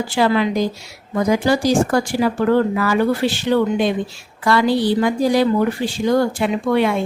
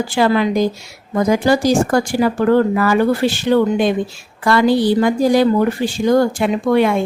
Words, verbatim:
వచ్చామండి. మొదట్లో తీసుకొచ్చినప్పుడు నాలుగు ఫిష్లు ఉండేవి, కానీ ఈ మధ్యలే మూడు ఫిష్లు చనిపోయాయి.